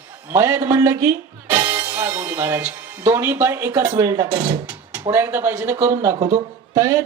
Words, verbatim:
मयत म्हणलं की दोन्ही महाराज दोन्ही पाय एकाच वेळ टाकायचे. पुढे एकदा पाहिजे तर करून दाखवतो. तळे